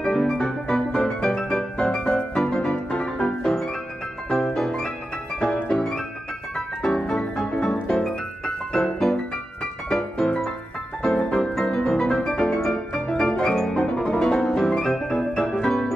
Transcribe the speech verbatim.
(no speech)